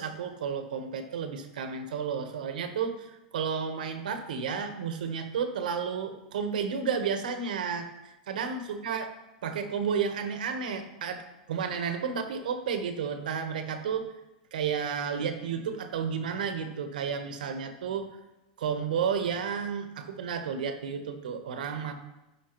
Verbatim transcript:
aku kalau compete tuh lebih suka main solo. Soalnya tuh kalau main party ya musuhnya tuh terlalu kompe juga biasanya. Kadang suka pakai combo yang aneh-aneh. A- Combo aneh-aneh pun tapi O P gitu. Entah mereka tuh kayak lihat di YouTube atau gimana gitu. Kayak misalnya tuh combo yang aku pernah tuh lihat di YouTube tuh orang